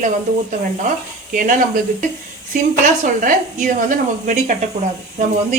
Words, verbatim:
இதில் வந்து ஊற்ற வேண்டாம். ஏன்னா நம்மளுக்கு சிம்பிளாக சொல்கிறேன், இதை வந்து நம்ம வெடி கட்டக்கூடாது. நம்ம வந்து